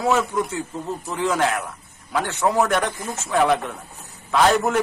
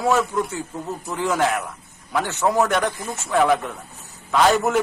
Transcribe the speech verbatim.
সময় প্রতি প্রভু করিও না এলা, মানে সময়টা কোনো সময় এলা করে না। তাই বলে